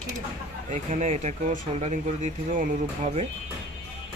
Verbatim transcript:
ঠিক আছে, এখানে এটাকেও সোল্ডারিং করে দিতে হবে অনুরূপভাবে।